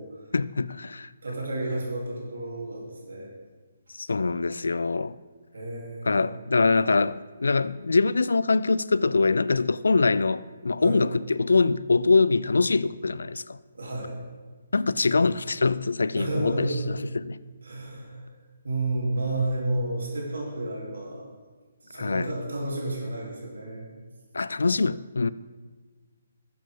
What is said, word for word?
戦いが始まったところなんですね。そうなんですよ。だから、だからなんか、なんか自分でその環境を作ったとはいえ、なんかちょっと本来の、まあ、音はい。楽って音に、音に楽しいと書くじゃないですか。はい。なんか違うなってちょっと最近思ったりしてたんですよね。うん、まあでも、ステップアップであれば、それははい。た楽しむしかないですよね。あ、楽しむ。うん。